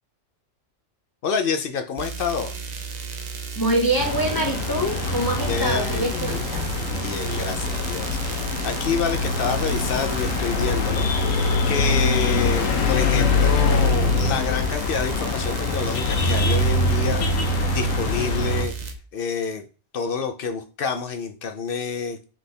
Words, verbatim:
Hola Jessica, ¿cómo has estado? Muy bien, Wilmar, ¿y tú? ¿Cómo has estado? ¿Qué me Bien, cuentas? bien, gracias a Dios. Aquí vale que estaba revisando y estoy viéndolo, que por ejemplo la gran cantidad de información tecnológica que hay hoy en día disponible, eh, todo lo que buscamos en internet,